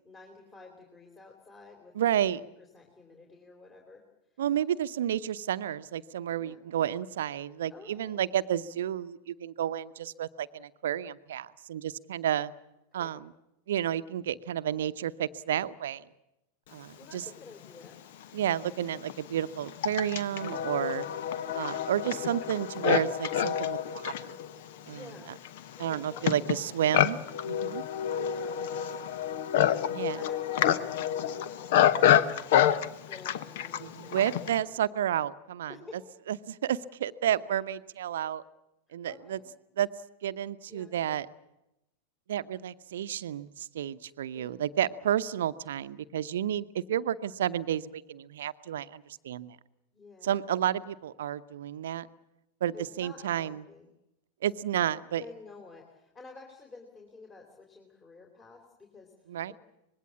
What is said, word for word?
ninety-five degrees outside with like Right. ninety percent humidity or whatever. Well, maybe there's some nature centers, like, somewhere where you Yeah. can go inside, like, even, Okay. like, at the zoo, you can go in just with, like, an aquarium pass and just kinda, um, Cool. you know, you can get kind of a nature fix that way. Uh, Well, that's a just good idea. yeah, looking at, like, a beautiful aquarium or, uh, or just something to where it's, like, something with water, and, Yeah. uh, I don't know if you like to swim. Mhm. Yeah. Yeah, I do too. Whip that sucker out, come on, let's let's let's get that mermaid tail out, and let let's Okay. let's get into Yeah. that that relaxation stage for you, like, that personal time, because you need if you're working seven days a week and you have to, I understand that. Some Yeah. a lot of people are doing that, but at the It's same not time, healthy. it's not, but I know it, and I've actually been thinking about switching career paths because right?